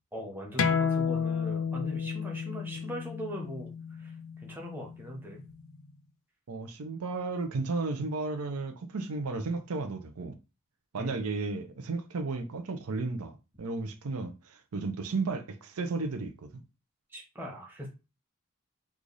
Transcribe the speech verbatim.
어 완전 똑같은 거는 안 되면 신발 신발 신발 정도면 뭐 괜찮은 것 같긴 한데. 어, 신발은 괜찮은 신발을, 커플 신발을 생각해봐도 되고, 음. 만약에 생각해보니까 좀 걸린다. 이러고 싶으면 요즘 또 신발 액세서리들이 있거든. 신발 액세스